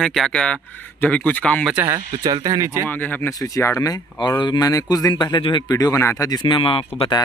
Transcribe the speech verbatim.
हैं क्या क्या जो अभी कुछ काम बचा है, तो चलते हैं नीचे। हम आ गए हैं अपने स्विच यार्ड में और मैंने कुछ दिन पहले जो है एक वीडियो बनाया था जिसमें मैं आपको बताया